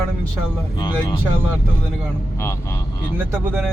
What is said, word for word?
ഇൻഷാല്ലാ. ഇൻഷാല്ലാ അടുത്ത ബുധന് കാണും. ഇന്നത്തെ ബുധന്